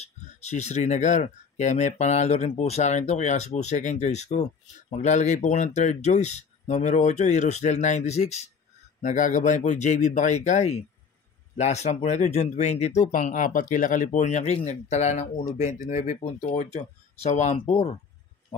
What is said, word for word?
si Srinagar. Kaya may panalo rin po sa akin to, kaya po second choice ko. Maglalagay po ko ng third choice, numero eight, Hirosdale ninety-six. Nagagabay po J B Bakaykay. Last round po na ito, June twenty-two, pang-apat kila California King. Nagtala ng one twenty-nine point eight sa one four.